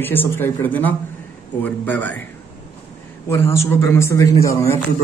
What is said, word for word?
Subscribe कर देना और बाय बाय। और हाँ, सुबह ब्रह्मास्त्र देखने जा रहा हूँ यार।